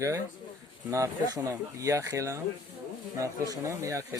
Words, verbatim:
نرخشونم یک خیلم نرخشونم یک خیلم